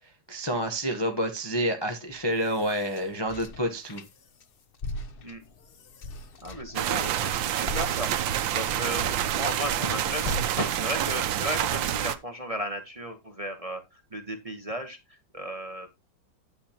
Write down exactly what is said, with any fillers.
qui sont assez robotisés à cet effet-là, ouais, j'en doute pas du tout. Mm. Ah, mais c'est clair, ça. Donc, euh, moi, moi, ça m'intéresse. C'est vrai que c'est vrai que c'est un penchant vers la nature ou vers euh, le dépaysage. Euh,